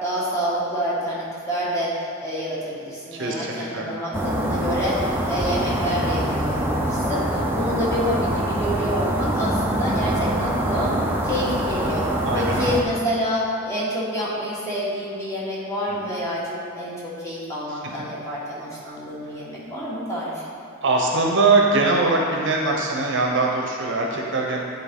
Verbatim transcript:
Daha sağlıklı alternatifler de, eee, yaratabilirsin veya Kesinlikle. kendi damak tadına göre, eee, yemekler de yapabilirsin. Bunu da bir hobi gibi görüyor olmak aslında gerçekten kulağa keyif geliyor. Aynen Peki, öyle. mesela en çok yapmayı sevdiğin bir yemek var mı veya çok en çok keyif almaktan yaparken hoşlandığın bir yemek var mı tarifin? Aslında genel olarak bilinenin aksine, yani, daha doğrusu şöyle, erkekler gen